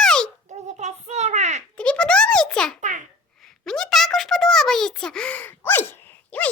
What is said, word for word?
Ай! Дуже красива. Тобі подобається? Так. Мені також подобається. Ой!